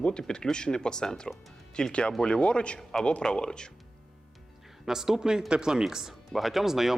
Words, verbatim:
бути підключений по центру. Тільки або ліворуч, або праворуч. Наступний – тепломікс. Багатьом знайомий